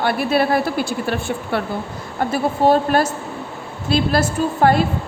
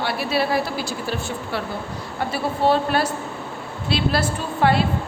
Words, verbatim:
आगे दे रखा है तो पीछे की तरफ शिफ्ट कर दो। अब देखो four plus three plus two five